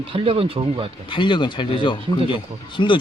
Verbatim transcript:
탄력은 좋은 것 같아요. 탄력은 잘 되죠? 네, 힘도 좋고. 힘도